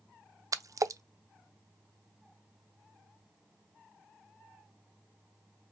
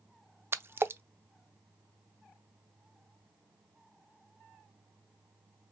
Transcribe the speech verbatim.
(no speech)